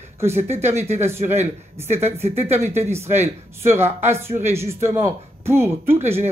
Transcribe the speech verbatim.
que cette éternité d'Israël, cette, cette éternité d'Israël sera assurée justement pour toutes les générations.